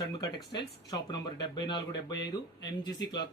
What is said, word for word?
Shanmukha textiles, shop number డెబ్బై నాలుగు డెబ్బై ఐదు, ఎంజీసీ క్లాత్